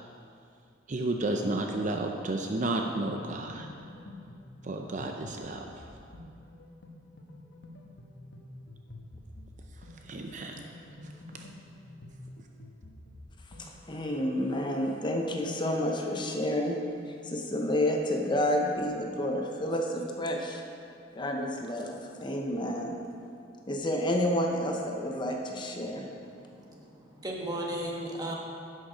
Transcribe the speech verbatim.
He who does not love does not know God, for God is love. Amen. Amen. Thank you so much for sharing, Sister Leah. To God be the glory. Fill us afresh. God is love. Amen. Is there anyone else that would like to share? Good morning. Um,